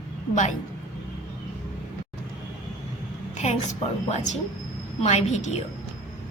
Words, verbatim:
Bye. Thanks for watching my video.